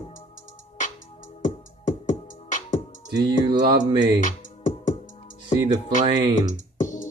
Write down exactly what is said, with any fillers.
Do you love me? See the flame.